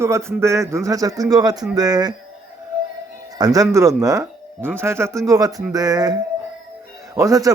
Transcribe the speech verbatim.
것 같은데, 눈 살짝 뜬 것 같은데. 안 잠들었나? 눈 살짝 뜬 것 같은데. 어 살짝